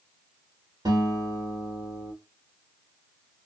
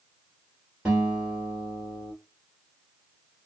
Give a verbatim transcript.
(no speech)